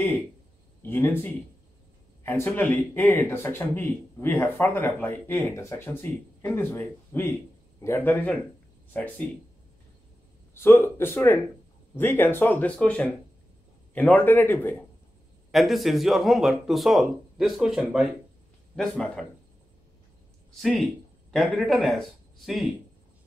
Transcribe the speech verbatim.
A union C. And similarly, A intersection B, we have further applied A intersection C. In this way, we get the result, set C. So, student, we can solve this question in alternative way. And this is your homework to solve this question by this method. C can be written as C